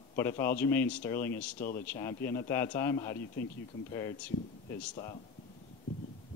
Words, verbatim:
But if Aljamain Sterling is still the champion at that time, how do you think you compare to his style?